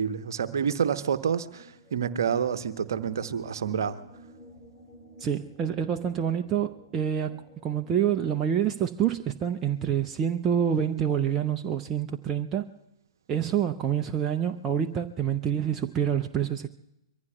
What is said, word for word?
O sea, he visto las fotos y me he quedado así totalmente asombrado. Sí, es, es bastante bonito. Eh, como te digo, la mayoría de estos tours están entre ciento veinte bolivianos o ciento treinta. Eso a comienzo de año. Ahorita te mentiría si supiera los precios